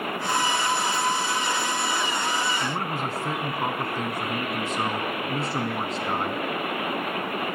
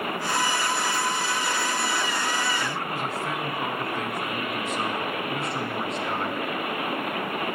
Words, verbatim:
Where does it fit with all the things that you do so, Mister Morris guy?